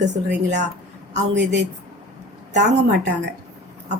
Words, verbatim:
சொல்கிறீங்களா? அவங்க இதை தாங்க மாட்டாங்க.